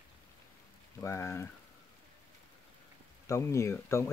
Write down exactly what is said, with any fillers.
và tốn nhiều tốn